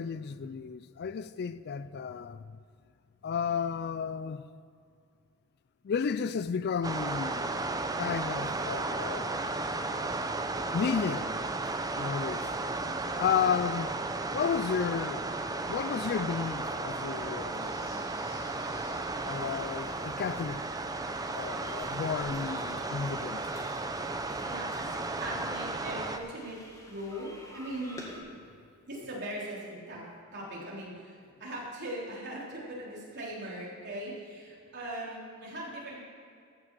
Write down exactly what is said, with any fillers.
religious beliefs. I just state that uh, uh, religious has become kind of lenient. Anyways, um, what was your what was your belief as a, uh, a Catholic born American? I mean, this is a very sensitive to- topic. I mean, I have to I have to put a disclaimer, okay? Um, I have different